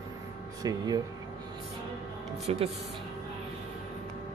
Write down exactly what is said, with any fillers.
See you. See this.